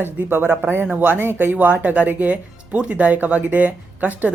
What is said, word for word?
ದೀಪ್ ಅವರ ಪ್ರಯಾಣವು ಅನೇಕ ಯುವ ಆಟಗಾರರಿಗೆ ಸ್ಫೂರ್ತಿದಾಯಕವಾಗಿದೆ. ಕಷ್ಟದ